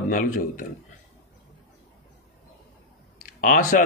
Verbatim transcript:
నాలుగు చదువుతాను. ఆశ